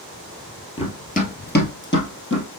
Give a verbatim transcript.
(no speech)